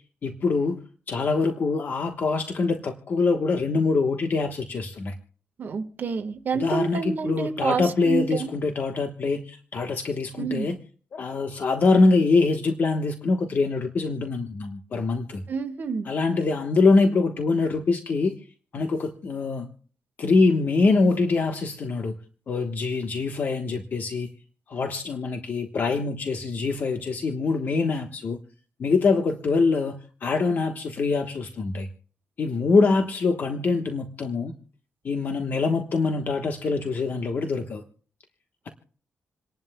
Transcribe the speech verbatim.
ఇప్పుడు చాలా వరకు ఆ కాస్ట్ కంటే తక్కువలో కూడా రెండు మూడు ఓటీటీ యాప్స్ వచ్చేస్తున్నాయి. ఓకే. ఉదాహరణకి ఇప్పుడు ఎంతుంటుందండి టాటా కాస్ట్ ప్లే ఇంకా? తీసుకుంటే టాటా ప్లే, టాటా స్కై తీసుకుంటే హ్మ్. ఆహ్, సాధారణంగా ఏ హెచ్‌డీ ప్లాన్ తీసుకున్న ఒక three hundred rupees ఉంటుందనుకుందాం per month. హుహు. అలాంటిది అందులోనే ఇప్పుడు ఒక టూ హండ్రెడ్ రూపీస్‌కి మనకొక ఆహ్, త్రీ మెయిన్ ఓటీటీ యాప్స్ ఇస్తున్నాడు. ఆహ్, జీ జీ ఫైవ్ అని చెప్పేసి, హాట్‌స్టార్ మనకి ప్రైమ్ వచ్చేసి జీ ఫైవ్ వచ్చేసి ఈ మూడు మెయిన్ యాప్స్. మిగతావి ఒక పన్నెండు add on apps, free apps వస్తుంటాయి. ఈ మూడు యాప్స్‌లో కంటెంట్ మొత్తము ఈ మనం నెల మొత్తం మనం టాటా స్కై‌లో చూసే దాంట్లో కూడా దొరకవు.